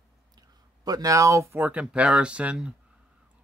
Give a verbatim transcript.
But now, for comparison,